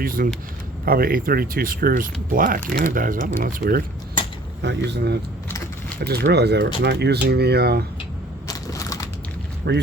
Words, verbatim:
Using probably eight thirty-two screws black anodized. I don't know, that's weird. Not using the, I just realized that I'm not using the, uh, we're using